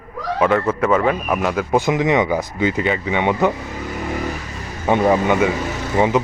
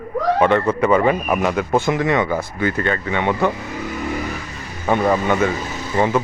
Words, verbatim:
Order করতে পারবেন আপনাদের পছন্দনীয় গাছ। দুই থেকে একদিনের মধ্যে আমরা আপনাদের গন্তব্য